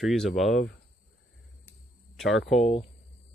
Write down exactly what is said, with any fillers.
trees above, charcoal.